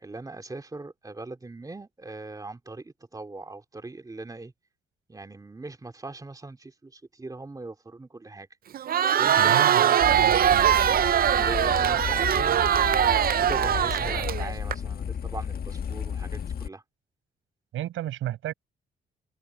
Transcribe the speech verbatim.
اللي انا اسافر بلد ما آه، عن طريق التطوع او طريق اللي انا ايه، يعني مش مدفعش مثلا فيه فلوس كتيرة، هم يوفروني كل حاجة. كده بحيث هيبقى معايا مثلا غير طبعا الباسبور والحاجات دي كلها. انت مش محتاج